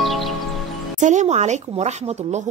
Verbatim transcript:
السلام عليكم ورحمة الله